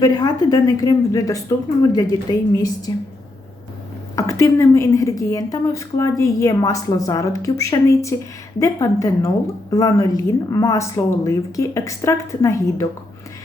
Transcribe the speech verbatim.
Зберігати даний крем в недоступному для дітей місці. Активними інгредієнтами в складі є масло зародків пшениці, депантенол, ланолін, масло оливки, екстракт нагідок.